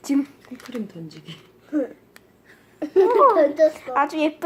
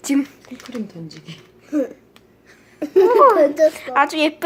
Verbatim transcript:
지금 크림 던지기. 던졌어. 아주 예쁜.